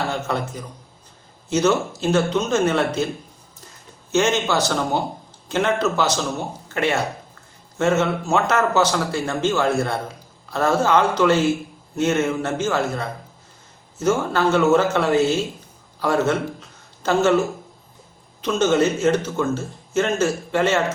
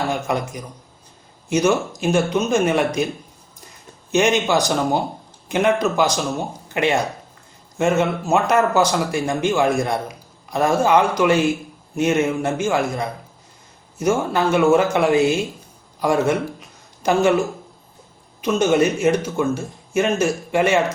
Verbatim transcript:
கலக்கிறோம். இதோ இந்த துண்டு நிலத்தில் ஏரி பாசனமோ கிணற்று பாசனமோ கிடையாது. இவர்கள் மோட்டார் பாசனத்தை நம்பி வாழ்கிறார்கள், அதாவது ஆழ்துளை நீரை நம்பி வாழ்கிறார்கள். இதோ நாங்கள் உரக்கலவையை அவர்கள் தங்கள் துண்டுகளில் எடுத்துக்கொண்டு இரண்டு வேலையாட்கள்